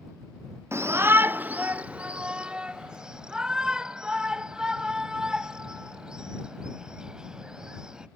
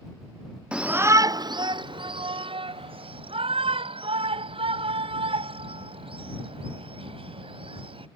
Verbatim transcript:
(no speech)